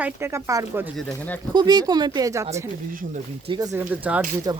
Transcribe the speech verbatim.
ষাট টাকা পার গজ। এই যে দেখেন খুবই কমে পেয়ে যাচ্ছেন। আরেকটা বেশি সুন্দর প্রিন্ট। ঠিক আছে, এখানে চার্ট যেটা